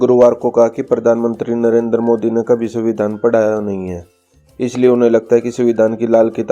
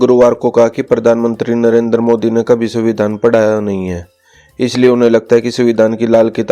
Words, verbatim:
गुरुवार को कहा कि प्रधानमंत्री नरेंद्र मोदी ने कभी संविधान पढ़ाया नहीं है, इसलिए उन्हें लगता है कि संविधान की लाल किताब